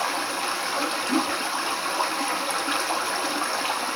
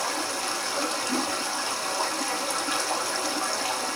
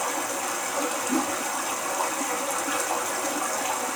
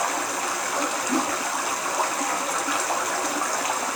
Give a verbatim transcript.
(no speech)